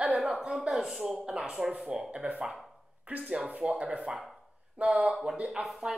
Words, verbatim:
ene na kwan ben so na asori for ebefa Christian for ebefa na wode afan